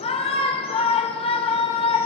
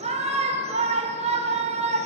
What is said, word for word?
(no speech)